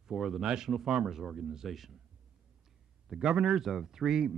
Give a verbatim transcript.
for the National Farmers Organization. The governors of three